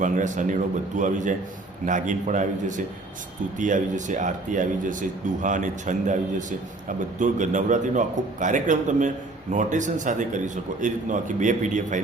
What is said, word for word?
ભાંગડા સનેડો બધું આવી જાય, નાગિન પણ આવી જશે, સ્તુતિ આવી જશે, આરતી આવી જશે, દુહા અને છંદ આવી જશે. આ બધો નવરાત્રિનો આખો કાર્યક્રમ તમે નોટેશન સાથે કરી શકો એ રીતનો આખી બે પીડીએફ ફાઇલ